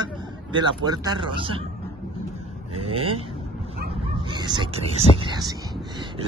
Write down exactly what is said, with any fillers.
de la Puerta Rosa. ¿Eh? Se cree, se cree así.